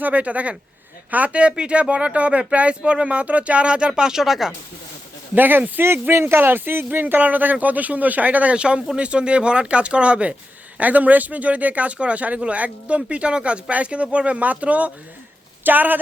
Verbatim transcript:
হবে এটা দেখেন হাতে পিঠে বড়টা হবে প্রাইস পড়বে মাত্র চার হাজার পাঁচশো টাকা দেখেন sea green colour sea green কালারটা দেখেন কত সুন্দর শাড়িটা দেখেন সম্পূর্ণ স্টোন দিয়ে ভরাট কাজ করা হবে একদম রেশমি জড়ি দিয়ে কাজ করা শাড়িগুলো একদম পিটানো কাজ প্রাইস কিন্তু পড়বে মাত্র চার হাজার